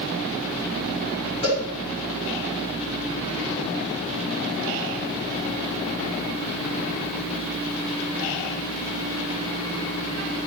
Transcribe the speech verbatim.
(no speech)